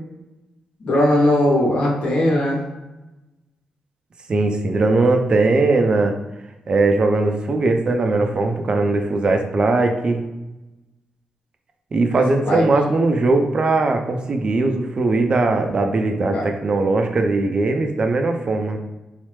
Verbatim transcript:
Drone no antena. Sim, sim, dando uma antena, é, jogando os foguetes, né, da melhor forma, para o cara não defusar a spike. E fazendo seu Mas, máximo no jogo para conseguir usufruir da, da habilidade ah, tecnológica de games da melhor forma.